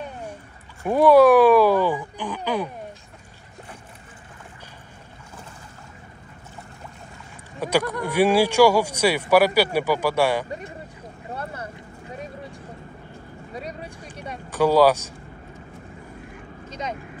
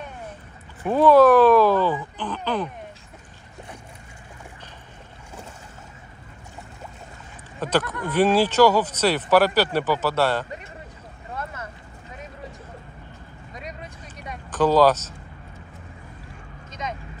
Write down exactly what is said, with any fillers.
Whoa! Так він нічого в цей, в парапет не попадає. Бери в ручку, Рома, бери в ручку. Бери в ручку і кидай. Клас. Кидай.